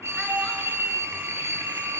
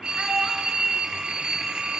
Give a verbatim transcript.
(no speech)